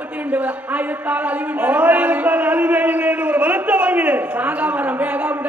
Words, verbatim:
ஆயுதத்தால் அழிவு ஆயுதத்தால் அழிவே இல்லை என்று ஒரு வரத்தை வாங்கினேன். சாகாமரம் வேகாம